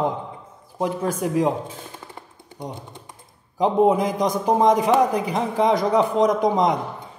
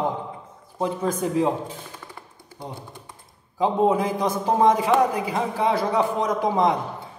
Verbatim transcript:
Ó, pode perceber, ó. Ó. Acabou, né? Então essa tomada aqui, ah, tem que arrancar, jogar fora a tomada.